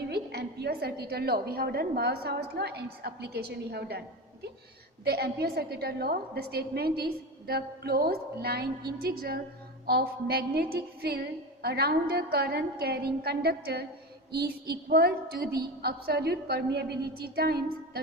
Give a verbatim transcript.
with Ampere circuital law. We have done Biot-Savart's law and its application we have done. Okay. The Ampere circuital law, the statement is the closed line integral of magnetic field around a current carrying conductor is equal to the absolute permeability times the